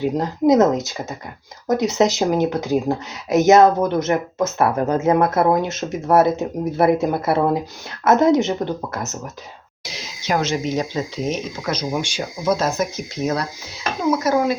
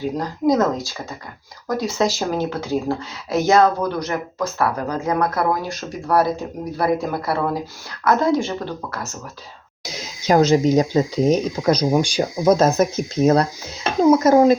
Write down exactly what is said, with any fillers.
Невеличка така. От і все, що мені потрібно. Я воду вже поставила для макаронів, щоб відварити, відварити макарони. А далі вже буду показувати. Я вже біля плити і покажу вам, що вода закипіла. Ну, макарони